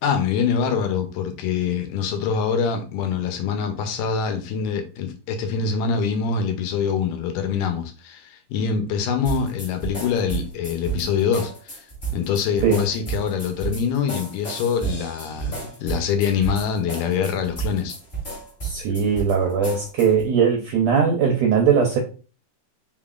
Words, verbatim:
Ah, me viene bárbaro porque nosotros ahora, bueno, la semana pasada, el fin de, el- este fin de semana vimos el episodio uno, lo terminamos y empezamos en la película del el episodio dos. Entonces vos Sí. decís que ahora lo termino y empiezo la, la serie animada de la Guerra de los Clones. Sí, la verdad es que, y el final, el final de la serie